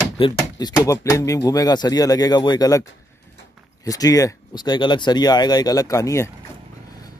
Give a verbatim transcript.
फिर इसके ऊपर प्लेन बीम घूमेगा, सरिया लगेगा, वो एक अलग हिस्ट्री है, उसका एक अलग सरिया आएगा, एक अलग कहानी है।